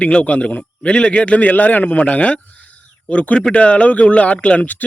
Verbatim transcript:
ஷிஃப்டிங்கில் உட்காந்துருக்கணும். வெளியில் கேட்லேருந்து எல்லாரையும் அனுப்ப மாட்டாங்க. ஒரு குறிப்பிட்ட அளவுக்கு உள்ள ஆட்களை அனுப்பிச்சிட்டு